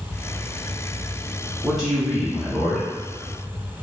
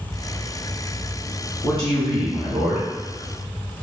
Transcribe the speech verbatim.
What do you read, my lord?